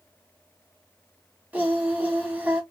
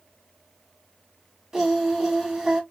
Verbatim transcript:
(no speech)